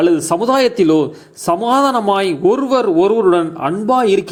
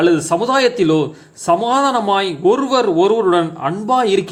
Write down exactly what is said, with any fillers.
அல்லது சமுதாயத்திலோ சமாதானமாய் ஒருவர் ஒருவருடன் அன்பாய் இருக்க